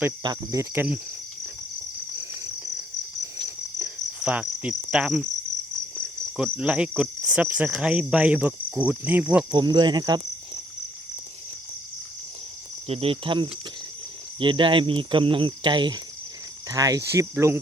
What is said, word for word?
ไปปักเบ็ดกันฝากติดตามกดไลค์กดซับสไครบ์ใบบักกูดให้พวกผมด้วยนะครับจะได้ทำจะได้มีกำลังใจถ่ายคลิปลง